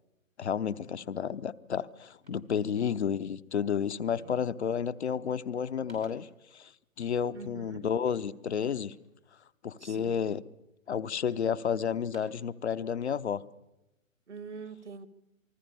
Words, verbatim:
realmente a questão da, da- da- do perigo e tudo isso, mas, por exemplo, eu ainda tenho algumas boas memórias de eu com Uhum. doze treze porque eu cheguei a fazer amizades no prédio da minha avó. Hum, entendi.